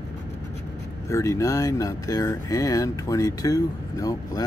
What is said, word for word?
thirty-nine, not there, and twenty-two, nope,